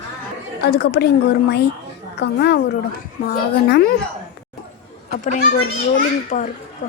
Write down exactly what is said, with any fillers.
அதுக்கப்புறம் இங்கே ஒரு மை இருக்காங்க, அவரோட வாகனம். அப்புறம் இங்கே ஒரு ரோலிங் பார்க்